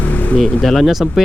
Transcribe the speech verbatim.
นี่dala niya sampai